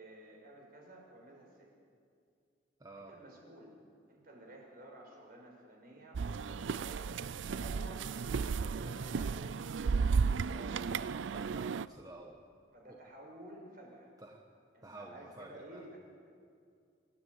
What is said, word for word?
اعمل كذا واعملها ازاي. انت اه. المسؤول، انت اللي رايح تدور على الشغلانه الفلانيه صدق. فده تحول فجأة. تح... انت تحول عايز كده مفاجئ ايه؟ لا.